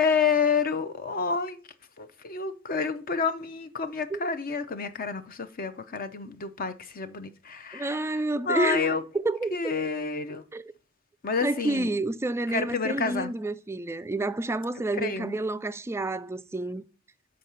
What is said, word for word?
Quero. Ai, que fofinho. Eu quero um pra mim, com a minha carinha. Com a minha cara, não, com a Sofia, com a cara de um- do pai que seja bonito. Ai, meu Ai, Deus. eu quero. Mas assim, Aqui, o seu neném quero vai primeiro ser casar. lindo, minha filha. E vai puxar você, Eu vai vir creio. cabelão cacheado, assim.